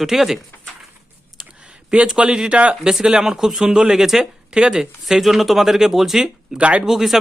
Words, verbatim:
তো ঠিক আছে, পেজ কোয়ালিটিটা বেসিক্যালি আমার খুব সুন্দর লেগেছে, ঠিক আছে, সেই জন্য তোমাদেরকে বলছি গাইড বুক হিসাবে